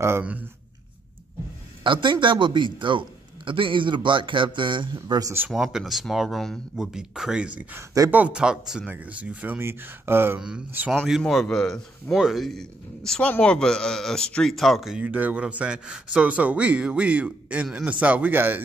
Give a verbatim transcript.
Um, I think that would be dope. I think Easy the Black Captain versus Swamp in a small room would be crazy. They both talk to niggas, you feel me? Um, Swamp, he's more of a more Swamp more of a, a, a street talker. You dig what I'm saying? So so we we in in the South we got.